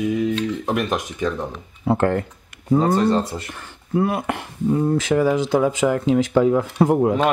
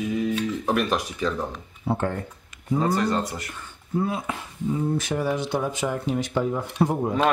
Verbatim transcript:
i objętości pierdolę. Okej. Okay. No coś za coś. No, mi się wydaje, że to lepsze jak nie mieć paliwa w ogóle. No,